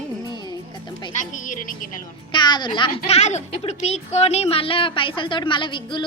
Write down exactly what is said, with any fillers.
కాదు కాదు ఇప్పుడు పీక్కొని మళ్ళీ పైసలతో మళ్ళీ విగ్గులు